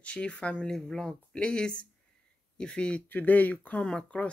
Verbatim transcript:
Chi family vlog. Please, if you, today you come across